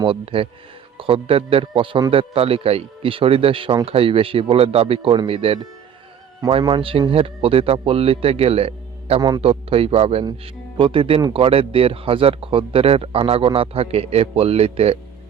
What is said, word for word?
মধ্যে খদ্দেরদের পছন্দের তালিকায় কিশোরীদের সংখ্যাই বেশি বলে দাবি কর্মীদের। ময়মনসিংহের পতিতাপল্লীতে গেলে এমন তথ্যই পাবেন। প্রতিদিন গড়ে দেড় হাজার খদ্দেরের আনাগোনা থাকে এ পল্লীতে।